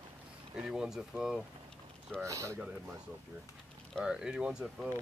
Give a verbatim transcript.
eighty-one's F O. Sorry, I kind of got ahead of myself here. All right, eighty-one's F O.